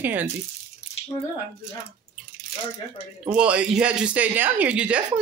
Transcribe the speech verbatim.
candy. Well, no, I did not. I already got right. Well, you had you stayed down here, you definitely